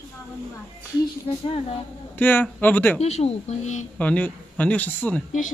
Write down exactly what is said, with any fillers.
七十在这儿嘞。对啊，哦不对，六十五公斤。哦六啊六十四呢。六十。